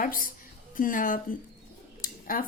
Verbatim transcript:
uh, uh,